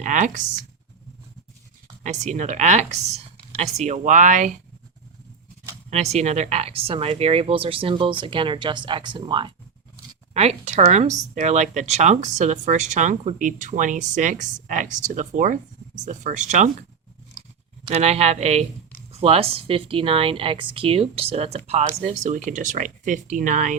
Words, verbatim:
X. I see another X. I see a Y. And I see another X. So my variables or symbols, again, are just X and Y. All right, terms, they're like the chunks. So the first chunk would be twenty-six x to the fourth. It's the first chunk. Then I have a plus fifty-nine x cubed. So that's a positive. So we can just write fifty-nine